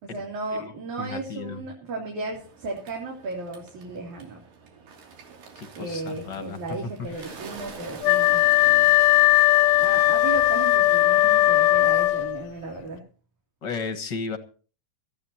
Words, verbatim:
O sea, Primo, no, primo, no es fíjate, yo no- un familiar cercano, pero sí lejano. qué cosa Eh, es rara. la hija que del primo, pero sí, no. Ha, ha habido casos de que no sé si se refiere a eso, no, no, la verdad. Eh, sí,